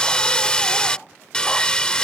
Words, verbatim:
(no speech)